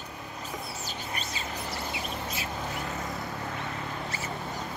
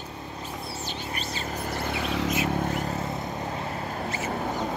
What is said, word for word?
(no speech)